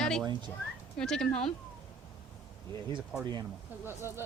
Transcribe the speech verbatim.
Daddy, you want to take him home? Yeah, he's a party animal. Look, look, look, look.